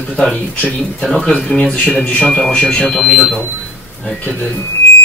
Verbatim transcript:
pytali, czyli ten okres gry między siedemdziesiątą a osiemdziesiątą minutą, kiedy